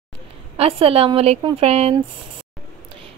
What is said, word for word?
अस्सलामुअलैकुम फ्रेंड्स,